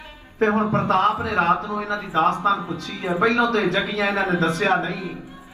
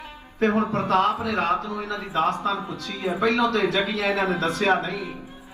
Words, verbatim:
ਤੇ ਹੁਣ ਪ੍ਰਤਾਪ ਨੇ ਰਾਤ ਨੂੰ ਇਹਨਾਂ ਦੀ ਦਾਸਤਾਨ ਪੁੱਛੀ ਹੈ। ਪਹਿਲਾਂ ਤੇ ਜੱਗੀਆਂ ਇਹਨਾਂ ਨੇ ਦੱਸਿਆ ਨਹੀਂ।